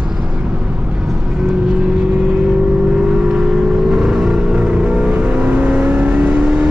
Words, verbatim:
(no speech)